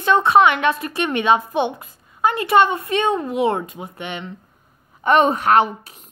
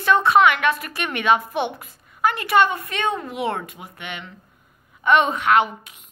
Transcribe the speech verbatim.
so kind as to give me that fox. I need to have a few words with them. Oh, how cute.